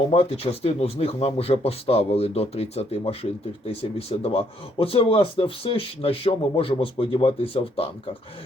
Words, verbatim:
Автомати, частину з них нам вже поставили до тридцяти машин Т сімдесят два. Оце, власне, все, на що ми можемо сподіватися в танках.